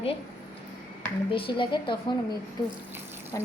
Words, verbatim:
মানে বেশি লাগে তখন আমি একটু